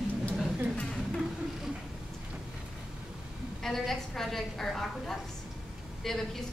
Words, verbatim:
And their next project are aqueducts. They have a piece